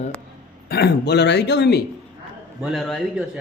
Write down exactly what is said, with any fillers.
Bolero આવી ગયો mummy, Bolero આવી ગયો છે.